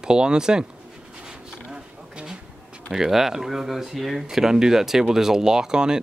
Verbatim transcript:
Pull on the thing. Snap. Okay. Look at that. So the wheel goes here. Could undo that table. There's a lock on it.